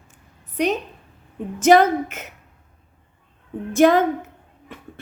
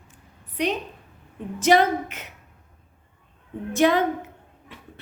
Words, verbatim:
Say jug, jug.